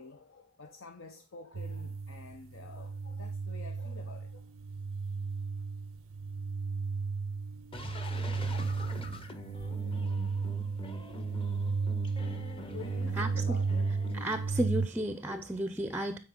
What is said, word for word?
but some were spoken, and uh, that's the way I feel about it. Absolutely, absolutely, absolutely. I